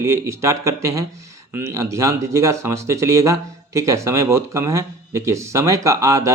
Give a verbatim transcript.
लिए स्टार्ट करते हैं, ध्यान दीजिएगा, समझते चलिएगा, ठीक है। समय बहुत कम है। देखिए समय का आदर